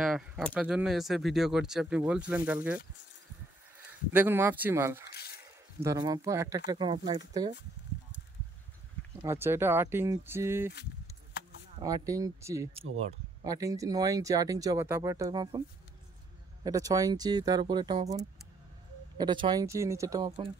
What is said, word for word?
হ্যাঁ, আপনার জন্য এসে ভিডিও করছি। আপনি বলছিলেন কালকে। দেখুন মাপছি মাল, ধরো মাপো একটা একটা করে আপনার একটা থেকে। আচ্ছা, এটা আট ইঞ্চি আট ইঞ্চি ওভার, আট ইঞ্চি নয় ইঞ্চি আট ইঞ্চি ওভার। তারপর একটা মাপুন, এটা ছয় ইঞ্চি, তার উপরে একটা মাপুন, এটা ছয় ইঞ্চি, নিচেরটা মাপুন।